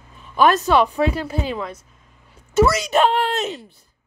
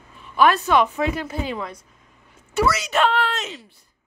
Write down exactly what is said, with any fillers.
I saw freaking Pennywise three times!